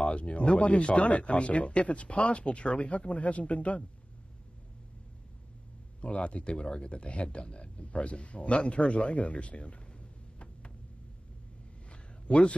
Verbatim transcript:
Bosnia. Nobody's done it. I mean, if, if it's possible, Charlie, how come it hasn't been done? Well, I think they would argue that they had done that, the president. Not in terms that I can understand. What is